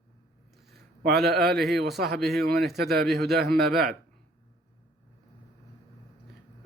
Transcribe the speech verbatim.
وعلى آله وصحبه ومن اهتدى بهداه، ما بعد.